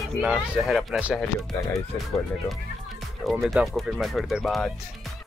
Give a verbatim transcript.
अपना शहर अपना शहर ही होता है गाइस, सच बोलने तो। तो मिलता हूँ आपको फिर मैं थोड़ी देर बाद।